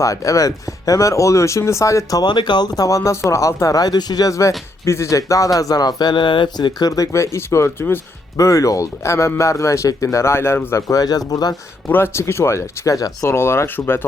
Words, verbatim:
sahip. Evet, hemen oluyor. Şimdi sadece tavanı kaldı. Tavandan sonra altına ray düşeceğiz ve bitecek. Daha da hızlanan fenerlerin hepsini kırdık ve iç görüntümüz böyle oldu. Hemen merdiven şeklinde raylarımızı da koyacağız buradan. Burası çıkış olacak. Çıkacağız. Son olarak şu beton